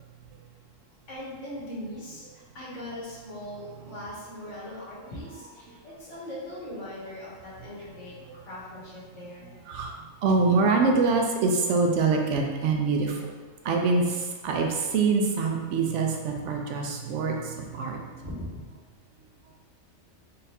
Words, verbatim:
And in Venice, I got a small glass Morello art piece. It's a little reminder of that intricate craftsmanship there. Oh, Murano glass is so delicate and beautiful. I've been s- I've seen some pieces that are just works of art.